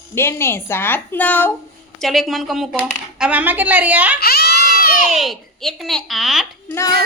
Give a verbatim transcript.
બે ને સાત નવ. ચલો એક મણકો મૂકો. હવે આમાં કેટલા રહ્યા? એક. એક ને આઠ નવ.